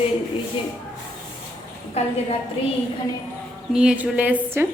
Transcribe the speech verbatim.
এই যে কালকে রাত্রেই এখানে নিয়ে চলে এসছে।